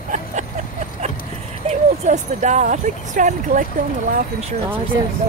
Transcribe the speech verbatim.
He wants us to die. I think he's trying to collect on the life insurance. Oh, or something.